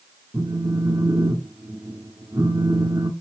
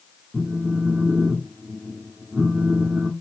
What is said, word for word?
(no speech)